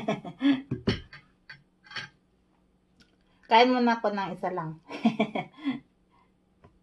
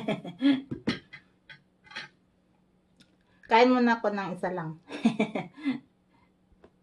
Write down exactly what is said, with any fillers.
Kain muna ako ng isa lang.